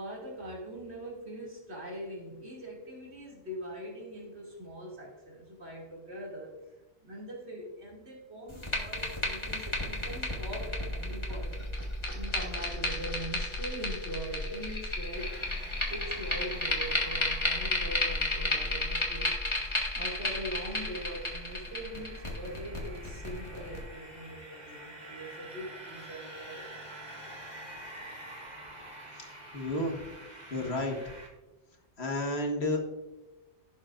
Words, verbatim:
Or the cartoon never feels tiring. Each activity is dividing into small sections by together, and the fi- and they form stories that can stop at any point. And combined with the still enjoy each story, each story creates a funny way of thinking about honesty. After a long day of mystery meets working with simple activity immersion creates a deep insight about life. You, you're right. And uh,